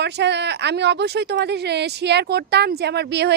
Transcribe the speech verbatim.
আমি অবশ্যই তোমাদের শেয়ার করতাম যে আমার বিয়ে হয়ে